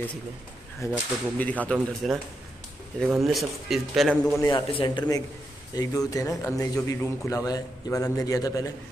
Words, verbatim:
मैं आपको रूम भी दिखाता हूँ अंदर से ना। देखो हमने सब पहले हम लोगों ने यहाँ पे सेंटर में एक, एक दो थे ना, हमने जो भी रूम खुला हुआ है ये वाला हमने लिया था पहले।